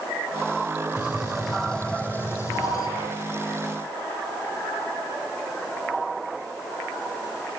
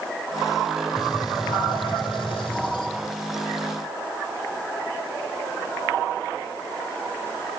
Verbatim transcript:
(no speech)